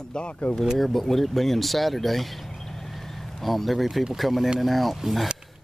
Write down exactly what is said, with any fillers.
Dock over there, but with it being Saturday, um, there'll be people coming in and out, and